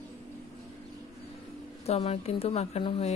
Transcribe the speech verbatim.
তো আমার কিন্তু মাখানো হয়ে